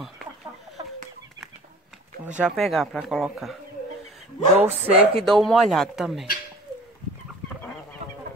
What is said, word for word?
Vou já pegar pra colocar. Dou seco e dou molhado também.